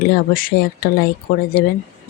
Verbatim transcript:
লাগলে অবশ্যই একটা লাইক করে দেবেন।